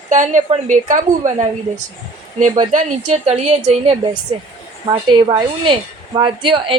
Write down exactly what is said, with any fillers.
વિસ્તારને પણ બેકાબૂ બનાવી દેશે ને બધા નીચે તળિયે જઈને બેસશે. માટે વાયુને વાદ્ય